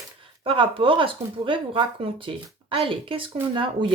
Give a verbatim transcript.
par rapport à ce qu'on pourrait vous raconter. Allez, qu'est-ce qu'on a? Oui,